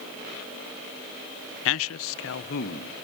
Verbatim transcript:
Cassius Calhoun.